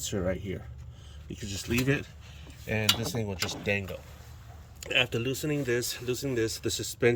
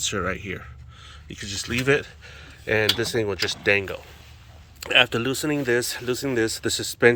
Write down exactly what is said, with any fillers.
right here. You can just leave it and this thing will just dangle. After loosening this, loosening this, the suspension